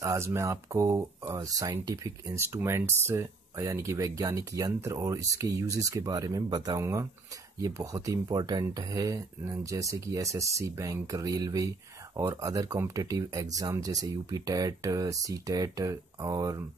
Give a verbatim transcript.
आज मैं आपको साइंटिफिक इंस्ट्रूमेंट्स यानी कि वैज्ञानिक यंत्र और इसके यूजेस के बारे में बताऊंगा। ये बहुत ही इम्पोर्टेंट है, जैसे कि एसएससी, बैंक, रेलवे और अदर कॉम्पिटिटिव एग्ज़ाम जैसे यूपी टेट, सी टेट और